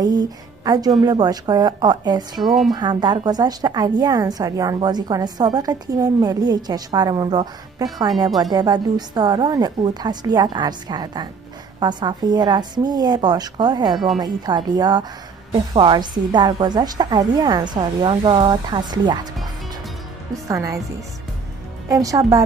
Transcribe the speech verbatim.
از جمله باشگاه آس روم هم در گذشته علی انصاریان بازیکن سابق تیم ملی کشورمون رو به خانواده و دوستداران او تسلیت عرض کردند و صفحه رسمی باشگاه روم ایتالیا به فارسی در گذشت علی انصاریان را تسلیت گفت. دوستان عزیز، امشب